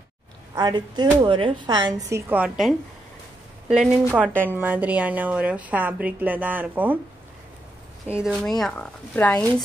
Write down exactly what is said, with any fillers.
அடுத்து ஒரு fancy cotton, Lenin cotton மாதிரியான ஒரு ஃபேப்ரிக்கில் தான் இருக்கும். இதுவுமே ப்ரைஸ்